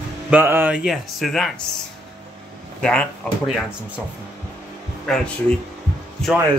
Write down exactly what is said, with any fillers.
But uh, yeah, so that's that. I'll probably add some softener. Actually, dry